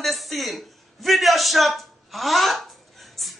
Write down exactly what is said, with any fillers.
the scene. Video shot hot.